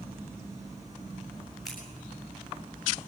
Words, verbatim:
(no speech)